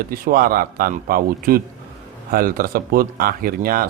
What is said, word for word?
Jadi suara tanpa wujud. Hal tersebut akhirnya